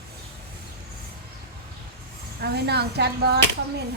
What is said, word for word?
เอาให้น้องชัดบอสคอมเมนต์